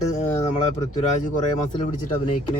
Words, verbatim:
നമ്മളെ പൃഥ്വിരാജ് കുറേ മസിൽ പിടിച്ചിട്ട് അഭിനയിക്കുന്ന